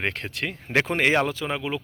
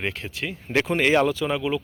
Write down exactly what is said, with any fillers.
রেখেছি। দেখুন এই আলোচনাগুলো